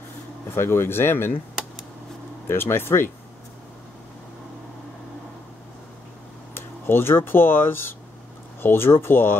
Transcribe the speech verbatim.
If I go examine, there's my three. Hold your applause. Hold your applause.